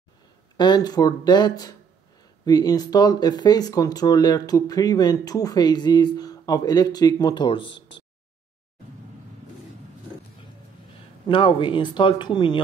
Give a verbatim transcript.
And for that, we installed a phase controller to prevent two phases of electric motors. Now we installed two mini